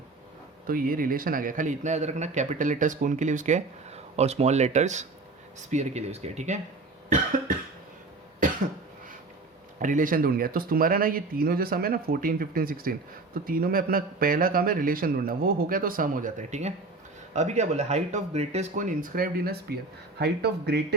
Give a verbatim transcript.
तो ये रिलेशन आ गया। खाली इतना याद रखना, कैपिटल लेटर्स कौन के लिए यूज़ किया है और स्मॉल लेटर्स स्पीयर के लिए यूज़ किया, ठीक है। रिलेशन ढूंढ गया। तो तुम्हारा ना ये तीनों जो सम है ना फोर्टीन फिफ्टीन सिक्सटीन, तो तीनों में अपना पहला काम है रिलेशन ढूंढना, वो हो गया तो सम हो जाता है, ठीक है। अभी क्या बोला, height of greatest cone inscribed in a sphere. Height of greatest